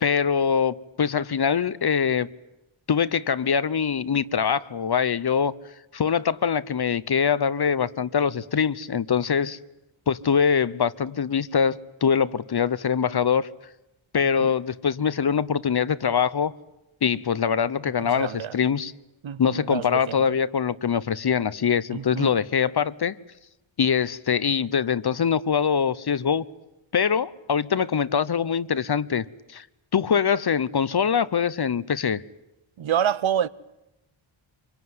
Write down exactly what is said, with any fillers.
pero pues al final eh, tuve que cambiar mi, mi trabajo, vaya, yo fue una etapa en la que me dediqué a darle bastante a los streams, entonces pues tuve bastantes vistas, tuve la oportunidad de ser embajador, pero después me salió una oportunidad de trabajo y pues la verdad lo que ganaban los Ya, ya. streams no Ujú, se no es comparaba suficiente. todavía con lo que me ofrecían, así es, entonces lo Ujú. dejé aparte y este y desde entonces no he jugado C S G O, pero ahorita me comentabas algo muy interesante. ¿Tú juegas en consola o juegas en P C? Yo ahora juego en